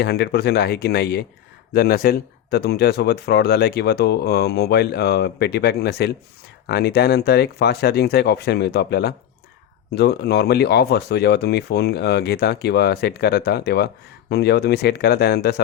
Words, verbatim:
Hundred percent आहे की नाही आहे. जर नसेल तर तुमच्यासोबत फ्रॉड झाला आहे किंवा तो मोबाईल पेटीपॅक नसेल. आणि त्यानंतर एक फास्ट चार्जिंगचा एक ऑप्शन मिळतो आपल्याला, जो नॉर्मली ऑफ असतो जेव्हा तुम्ही फोन घेता किंवा सेट करता तेव्हा. म्हणून जेव्हा तुम्ही सेट करा त्यानंतर